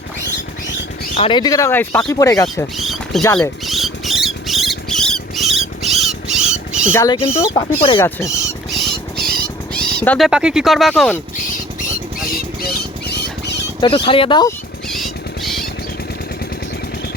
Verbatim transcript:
আর এইদিকে না গাইস পাখি পড়ে গেছে জালে, জালে কিন্তু পাখি পড়ে গেছে। দাদা পাখি কি করবে এখন? একটু ছাড়িয়ে দাও।